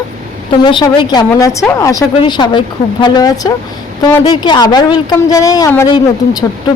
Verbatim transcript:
তোমরা সবাই কেমন আছো? আশা করি সবাই খুব ভালো আছো। তোমাদেরকে আবার ওয়েলকাম জানাই আমার এই নতুন ছোট্ট